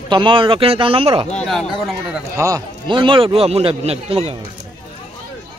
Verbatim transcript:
तुम रखने नंबर हाँ मुझे रुह मुझे तुम